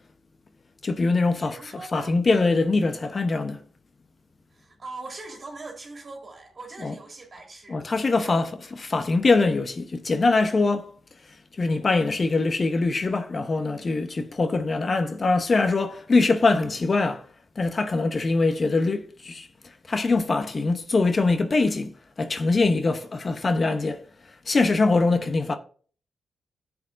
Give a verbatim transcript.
就比如那种法法法庭辩论类的逆转裁判这样的。啊，我甚至都没有听说过，哎，我真的是游戏白痴。哦，它是一个法法法庭辩论游戏，就简单来说，就是你扮演的是一个是一个律师吧，然后呢，就去破各种各样的案子。当然，虽然说律师破案很奇怪啊，但是他可能只是因为觉得律，他是用法庭作为这么一个背景来呈现一个犯犯罪案件。现实生活中呢，肯定法